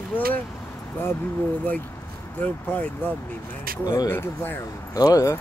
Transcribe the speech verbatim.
Brother, a lot of people would like, they'll probably love me, man. Go ahead, oh, yeah. Make it viral. Oh, yeah.